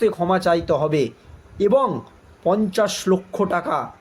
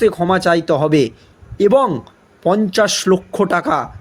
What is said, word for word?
ক্ষমা চাইতে হবে এবং পঞ্চাশ লক্ষ টাকা